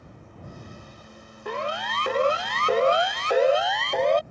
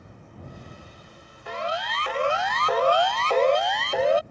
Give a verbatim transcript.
(no speech)